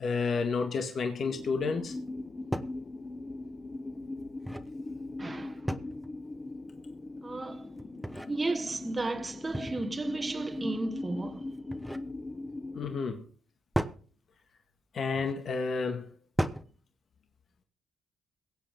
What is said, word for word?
uh, not just ranking students. Uh, yes, that's the future we should aim for. Hmm. And uh,